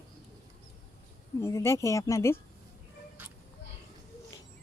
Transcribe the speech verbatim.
এই যে দেখে আপনাদের